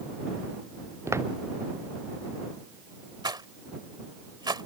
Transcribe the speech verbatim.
(no speech)